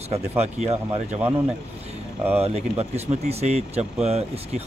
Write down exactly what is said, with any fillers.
उसका दिफा किया हमारे जवानों ने, आ, लेकिन बदकिस्मती से जब इसकी